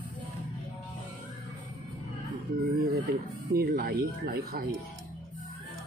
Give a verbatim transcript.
นี่เป็นนี่ไหลไหลไข่